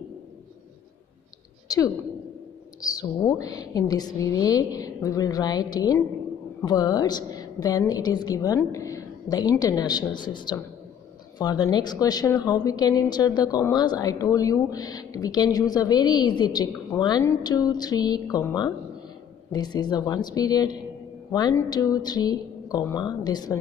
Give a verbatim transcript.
two. So in this way we will write in words when it is given the international system. For the next question, how we can insert the commas, I told you we can use a very easy trick. one, two, three, comma. This is the ones period. one, two, three, comma. This one